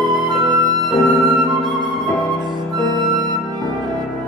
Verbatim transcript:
(no speech)